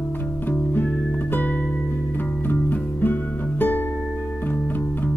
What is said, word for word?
(no speech)